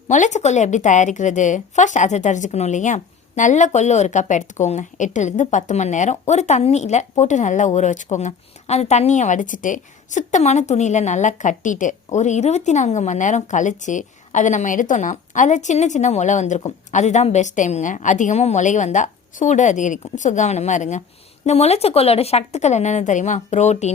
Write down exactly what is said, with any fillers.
முளைச்ச கொள்ளு எப்படி தயாரிக்கிறது? ஃபர்ஸ்ட் அதை தெரிஞ்சுக்கணும் இல்லையா? நல்ல கொள்ளு ஒரு கப் எடுத்துக்கோங்க. எட்டுலேருந்து பத்து மணி நேரம் ஒரு தண்ணியில் போட்டு நல்லா ஊற வச்சுக்கோங்க. அந்த தண்ணியை வடிச்சிட்டு சுத்தமான துணியில் நல்லா கட்டிட்டு ஒரு இருபத்தி நான்கு மணி நேரம் கழித்து அதை நம்ம எடுத்தோன்னா அதில் சின்ன சின்ன முளை வந்திருக்கும். அதுதான் பெஸ்ட் டைமுங்க. அதிகமாக முளை வந்தால் சூடு அதிகரிக்கும். ஸோ கவனமாக இருங்க. இந்த முளைச்ச கொள்ளோட சத்துக்கள் என்னென்னு தெரியுமா? புரோட்டீன்,